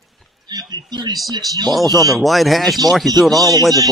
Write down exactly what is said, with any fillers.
Ball's on the right hash mark. He threw it all the way to the